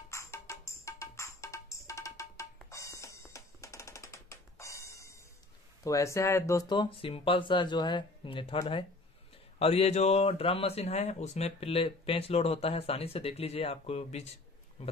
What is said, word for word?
तो ऐसे है दोस्तों सिंपल सा जो है मेथड है। और ये जो ड्रम मशीन है उसमें पेंच लोड होता है आसानी से, देख लीजिए आपको बीच